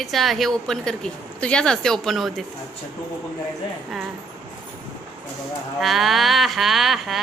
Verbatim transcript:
हे ओपन कर की तुझ्याच हस्ते ओपन होते. अच्छा, टोप ओपन करायचं आहे. हा हा हा हा